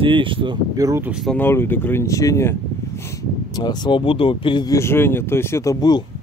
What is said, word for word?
новостей, что берут, устанавливают ограничения свободного передвижения. То есть это был